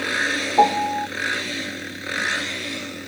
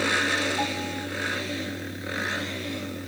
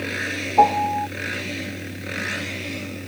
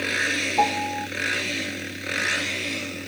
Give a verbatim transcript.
(no speech)